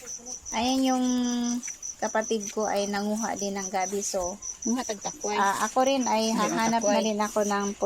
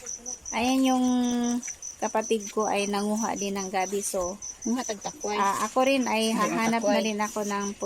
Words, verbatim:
Ayan yung kapatid ko ay nanguha din ng gabi. So, mga tagtakway. Uh, ako rin ay hahanap na rin ako ng